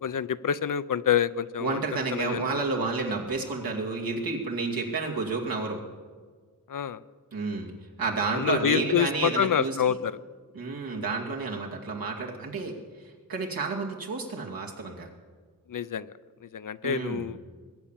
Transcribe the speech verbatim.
కొంచెం డిప్రెషను కొంటే కొంచెం ఒంటరితనంగా ఒంటరితనంగా అనిపిస్తుంది. వాళ్ళలో వాళ్ళే నవ్వేసుకుంటాలు. ఎదుటి ఇప్పుడు నేను చెప్పాననుకో జోక్ నవ్వరు. ఆ! హ్మ్. ఆ దాంట్లో అందులో రీల్స్ నేను చూసి గాని మాత్రం ఏదైనా నవ్వు చూసి నవ్వుతారు. హ్మ్. దాంట్లోనే అన్నమాట. అట్లా మాట్లాడత అంటే కానీ చాలా మంది చూస్తున్నాను వాస్తవంగా. నిజంగా. నిజంగా. అంటే నువ్వు హ్మ్.